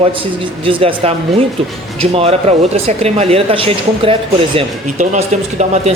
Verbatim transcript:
pode se desgastar muito de uma hora para outra se a cremalheira está cheia de concreto, por exemplo. Então nós temos que dar uma atenção